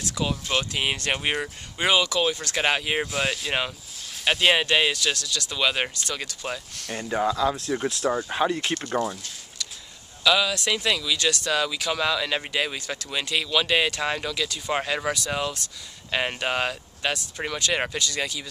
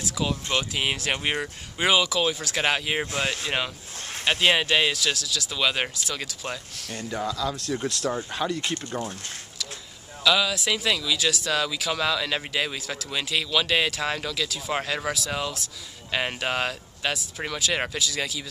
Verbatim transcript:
It's cool for both teams. You know, we were we were a little cold when we first got out here, but you know, at the end of the day, it's just it's just the weather. Still get to play. And uh, obviously a good start. How do you keep it going? Uh, same thing. We just uh, we come out and every day we expect to win. Take it one day at a time. Don't get too far ahead of ourselves, and uh, that's pretty much it. Our pitch is gonna keep us